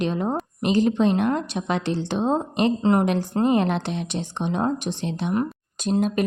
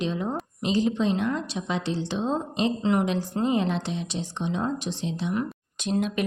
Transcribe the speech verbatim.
వీడియోలో మిగిలిపోయిన చపాతీలతో ఎగ్ నూడిల్స్ని ఎలా తయారు చేసుకోవాలో చూసేద్దాం. చిన్న